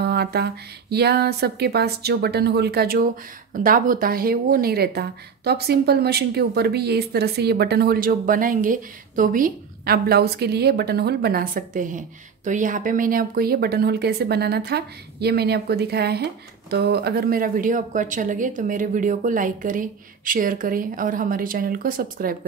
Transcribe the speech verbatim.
आता या सबके पास जो बटन होल का जो दाब होता है वो नहीं रहता, तो आप सिंपल मशीन के ऊपर भी ये इस तरह से ये बटन होल जो बनाएंगे तो भी आप ब्लाउज़ के लिए बटन होल बना सकते हैं। तो यहाँ पे मैंने आपको ये बटन होल कैसे बनाना था ये मैंने आपको दिखाया है। तो अगर मेरा वीडियो आपको अच्छा लगे तो मेरे वीडियो को लाइक करें, शेयर करें और हमारे चैनल को सब्सक्राइब करें।